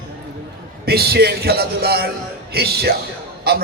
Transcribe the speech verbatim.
বিশ্বের খেলাধুলার হিস্সা।